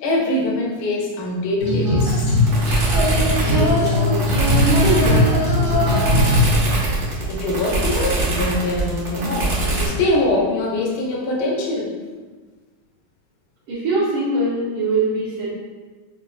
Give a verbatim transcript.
every woman face on day-to-day basis. If you're working and uh, stay home, you're wasting your potential. If you're single, you will be set